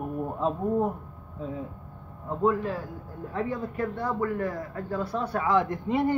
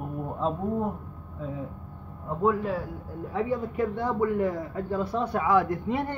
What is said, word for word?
وابوه ابوه الابيض الكذاب والعنده رصاصه عادي، اثنين